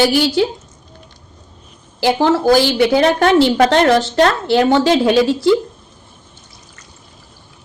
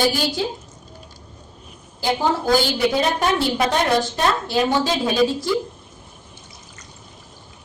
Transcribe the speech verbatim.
গিয়েছে। এখন ওই বেটে রাখা নিম পাতার রসটা এর মধ্যে ঢেলে দিচ্ছি।